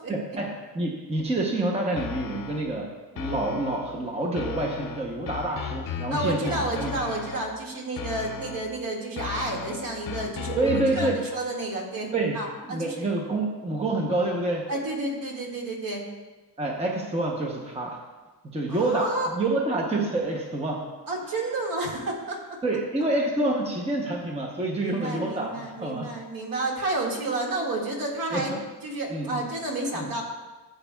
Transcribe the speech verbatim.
对，哎，你你记得《星球大战》里面有一个那个老老老者的外星人叫尤达大师，然后啊，我知道，我知道，我知道，就是那个那个那个，就是矮矮的，像一个，就是我对我知道你对对说的那个，对对，啊啊，就是那那个功武功很高，对不对？哎，对对对对对对对，哎，X One 就是他，就 哦 Yoda，Yoda 就是 X One。哦，真的吗？对，因为 X One 是旗舰产品嘛，所以就用了 明白明 Yoda，白明知道吗？白明白，太有趣了。那我觉得他还就是啊，嗯真的没想到。